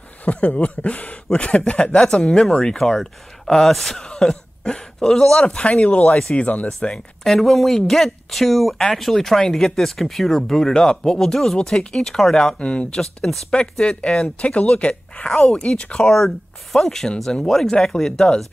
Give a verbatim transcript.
Look at that. That's a memory card. Uh, so, so there's a lot of tiny little I Cs on this thing. And when we get to actually trying to get this computer booted up, what we'll do is we'll take each card out and just inspect it and take a look at how each card functions and what exactly it does.